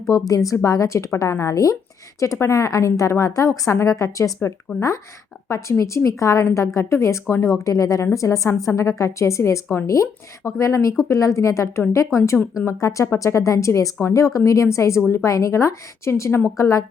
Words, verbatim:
పోపు దినుసులు బాగా చిటపట అనాలి. చిటపట అనిన తర్వాత ఒక సన్నగా కట్ చేసి పెట్టుకున్న పచ్చిమిర్చి మీ కారానికి తగ్గట్టు వేసుకోండి. ఒకటి లేదా రెండు ఇలా సన్న సన్నగా కట్ చేసి వేసుకోండి. ఒకవేళ మీకు పిల్లలు తినేటట్టు ఉంటే కొంచెం కచ్చా పచ్చగా దంచి వేసుకోండి. ఒక మీడియం సైజు ఉల్లిపాయని కూడా చిన్న చిన్న ముక్కల్లా